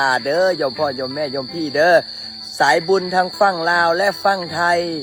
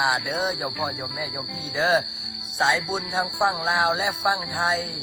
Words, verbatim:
เด้อโยมพ่อโยมแม่โยมพี่เด้อสายบุญทั้งฝั่งลาวและฝั่งไทย